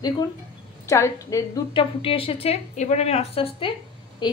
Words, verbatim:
দেখুন চাল দুধটা ফুটে এসেছে। এবার আমি আস্তে আস্তে এই